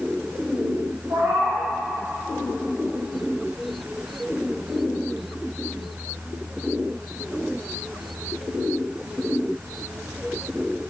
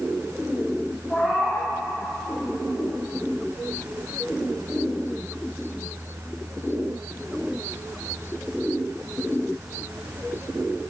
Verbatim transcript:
(no speech)